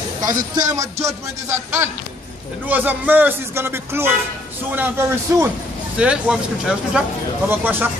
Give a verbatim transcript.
Because the time of judgment is at hand. The doors of mercy is going to be closed soon and very soon. See? What have scripture? Have scripture? How about question?